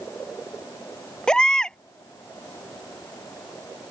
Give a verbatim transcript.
(no speech)